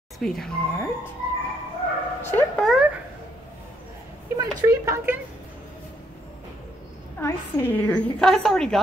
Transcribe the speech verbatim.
Sweetheart. Chipper. You my tree, Pumpkin? I see you. You guys already got